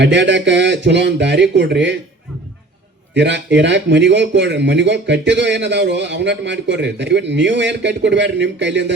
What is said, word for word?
ಅಡ್ಡಾಡಕ ಚಲೋ ಒಂದ್ ದಾರಿ ಕೊಡ್ರಿ, ಇರಾ ಇರಾಕ್ ಮನಿಗಳು ಕೊಡ್ರಿ, ಮನಿಗಳು ಕಟ್ಟಿದೋ ಏನದವ್ರು ಅವನಟ್ ಮಾಡಿಕೊಡ್ರಿ. ದಯವಿಟ್ಟು ನೀವು ಏನ್ ಕಟ್ಟಿ ಕೊಡ್ಬೇಡ್ರಿ ನಿಮ್ ಕೈಲಿಂದ.